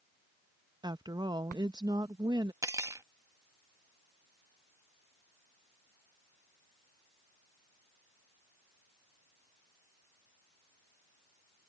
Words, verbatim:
After all, it's not when...